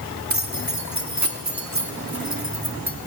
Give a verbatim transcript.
(no speech)